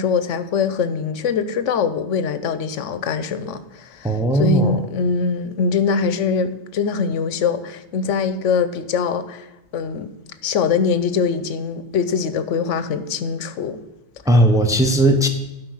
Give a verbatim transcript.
时候我才会很明确的知道我未来到底想要干什么。所以，哦，嗯，你真的还是真的很优秀。你在一个比较嗯小的年纪就已经对自己的规划很清楚。啊，我其实其